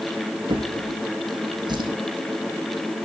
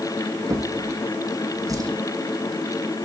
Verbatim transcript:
(no speech)